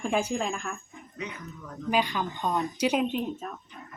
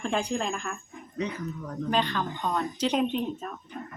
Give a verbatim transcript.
คุณยายชื่ออะไรนะคะแม่คำพรแม่คำพรชื่อเล่นชื่ออย่างเจ้า